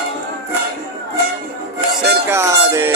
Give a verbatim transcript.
cerca de